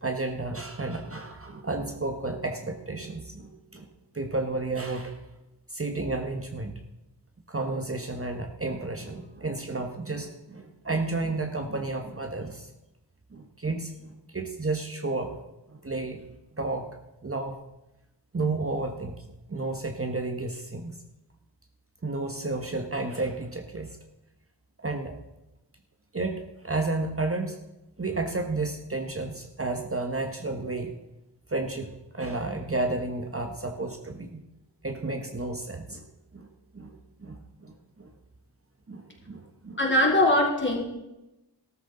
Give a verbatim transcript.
agenda, and unspoken expectations. People worry about seating arrangement, conversation, and impression instead of just enjoying the company of others. Kids, kids just show up, play, talk, laugh, no overthinking, no secondary guessings, no social anxiety checklist. And yet, as an adults, we accept these tensions as the natural way friendship and uh, gathering are supposed to be. It makes no sense. Another odd thing